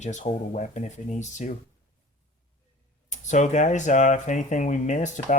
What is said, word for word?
just hold a weapon if it needs to. So guys, uh, if anything we missed about